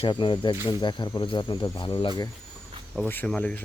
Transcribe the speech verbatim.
আপনারা দেখবেন, দেখার পরে যদি আপনাদের ভালো লাগে অবশ্যই মালিকের